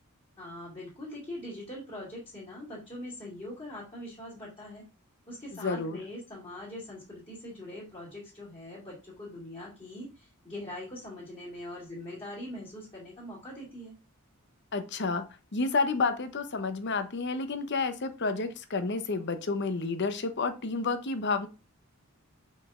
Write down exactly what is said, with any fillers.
हाँ, बिल्कुल देखिए डिजिटल प्रोजेक्ट से ना बच्चों में सहयोग और आत्मविश्वास बढ़ता है। उसके साथ ज़रूर। में समाज या संस्कृति से जुड़े प्रोजेक्ट्स जो है बच्चों को दुनिया की गहराई को समझने में और जिम्मेदारी महसूस करने का मौका देती है। अच्छा, ये सारी बातें तो समझ में आती हैं, लेकिन क्या ऐसे प्रोजेक्ट्स करने से बच्चों में लीडरशिप और टीम वर्क की भाव